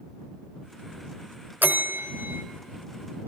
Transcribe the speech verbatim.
(no speech)